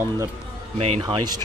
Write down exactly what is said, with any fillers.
on the main high street.